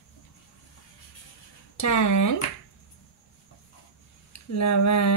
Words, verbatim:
ten, eleven,